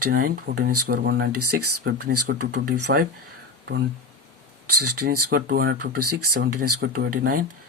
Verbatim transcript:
nine, fourteen square one ninety-six, fifteen square two twenty-five, sixteen square two hundred fifty-six, seventeen square two eighty-nine,